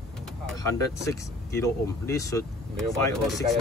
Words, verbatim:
one hundred six kilo ohm. This should five or six